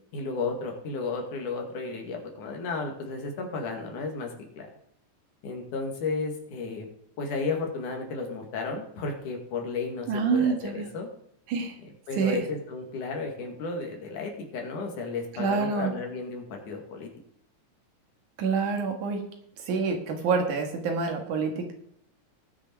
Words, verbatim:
Y luego otro, y luego otro, y luego otro, y ya fue como de: "No, pues les están pagando", ¿no? Es más que claro. Entonces, eh, pues ahí afortunadamente los multaron, porque por ley no se puede Ah, ya hacer veo. eso, eh, pero ese es Sí. un claro ejemplo de de la ética, ¿no? O sea, les pagaron por Claro. hablar bien de un partido político. Claro, uy, sí, qué fuerte ese tema de la política.